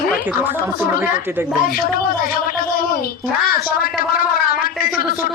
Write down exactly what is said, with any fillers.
বাকি সম্পূর্ণ ভিডিওটি দেখবেন। না সবারটা বড় বড়, আমারটাই শুধু ছোট।